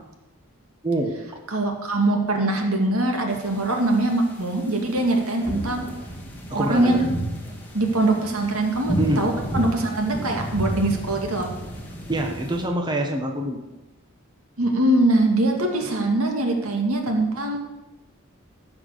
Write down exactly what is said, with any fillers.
Hmm. Kalau kamu pernah dengar ada film horor namanya Makmum, jadi dia nyeritain tentang Aku orang pernah yang dengar. di pondok pesantren. Kamu tahu kan Hmm. pondok pesantren itu kayak boarding school gitu loh. Ya, itu sama kayak S M A aku dulu. Mm-mm, nah dia tuh di sana nyeritainnya tentang